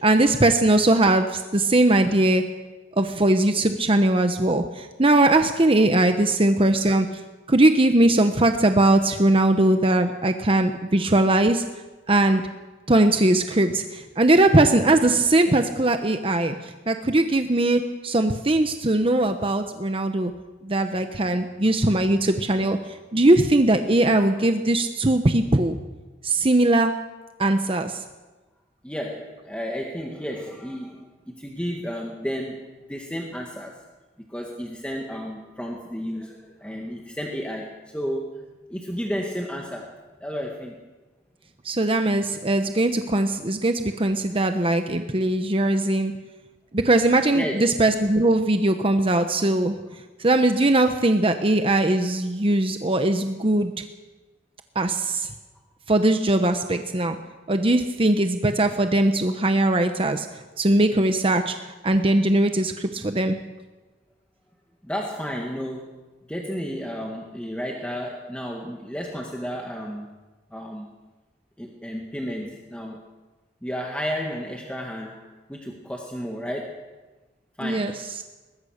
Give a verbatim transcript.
And this person also has the same idea of for his YouTube channel as well. Now we're asking A I the same question. Could you give me some facts about Ronaldo that I can visualize and turn into a script? And the other person asks the same particular A I that could you give me some things to know about Ronaldo that I can use for my YouTube channel? Do you think that A I will give these two people similar answers? Yeah, I, I think yes. It, it will give um, them the same answers because it's the same um, prompt they use and it's the same A I. So it will give them the same answer. That's what I think. So that means it's going to cons- it's going to be considered like a plagiarism, because imagine yes. this person's whole video comes out. So so that means, do you now think that A I is used or is good as for this job aspect now, or do you think it's better for them to hire writers to make research and then generate a script for them? That's fine. You know, getting a um, a writer now. Let's consider um um. and payment. Now you are hiring an extra hand which will cost you more, right? Fine. Yes.